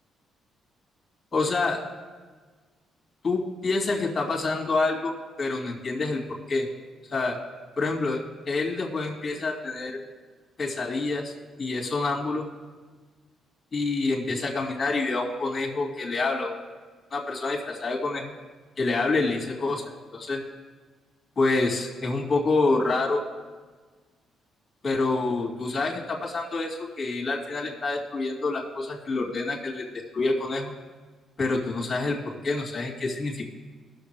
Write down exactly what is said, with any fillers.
O sea, tú piensas que está pasando algo, pero no entiendes el por qué. O sea, por ejemplo, él después empieza a tener pesadillas y es sonámbulo y empieza a caminar y ve a un conejo que le habla, una persona disfrazada de conejo que le habla y le dice cosas. Entonces, pues es un poco raro, pero tú sabes que está pasando eso, que él al final está destruyendo las cosas que le ordena que le destruya el conejo, pero tú no sabes el por qué, no sabes qué significa.